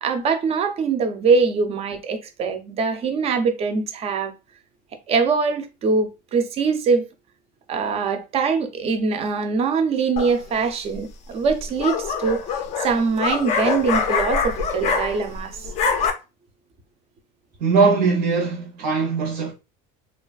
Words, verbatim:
Uh, but not in the way you might expect. The inhabitants have evolved to perceive uh, time in a non-linear fashion, which leads to some mind-bending philosophical dilemmas. Non-linear time perception.